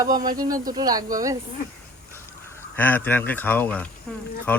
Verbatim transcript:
বাবা আমার জন্য দুটো রাখবা বেশ। হ্যাঁ তুই আমাকে খাওয়াও গা।